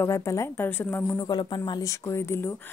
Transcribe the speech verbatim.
লগাই পেলাই তাৰ পিছত মই মুনুক অলপমান মালিশ কৰি দিলোঁ